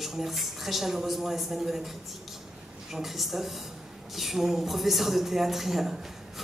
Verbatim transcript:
Je remercie très chaleureusement la Semaine de la Critique, Jean-Christophe, qui fut mon professeur de théâtre il y a